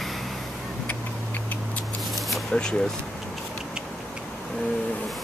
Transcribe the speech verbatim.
There she is. Uh,